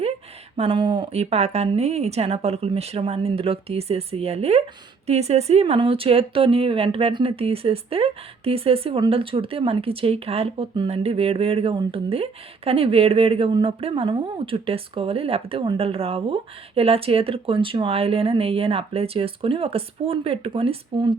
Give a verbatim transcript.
మనము ఈ పాకాన్ని ఈ శనగపలుకుల మిశ్రమాన్ని ఇందులోకి తీసేసేయాలి. తీసేసి మనము చేత్తోని వెంట వెంటనే తీసేస్తే తీసేసి ఉండలు చుడితే మనకి చేయి కాలిపోతుందండి, వేడివేడిగా ఉంటుంది. కానీ వేడివేడిగా ఉన్నప్పుడే మనము చుట్టేసుకోవాలి, లేకపోతే ఉండలు రావు. ఇలా చేతులకు కొంచెం ఆయిల్ అయినా నెయ్యి అయినా అప్లై చేసుకొని ఒక స్పూన్ పెట్టుకొని స్పూన్